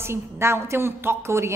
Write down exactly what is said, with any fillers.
assim, dá, tem um toque oriental.